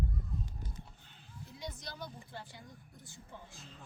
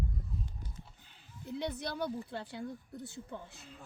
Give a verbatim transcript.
Ele zia uma butra, facendo tudo chupacho.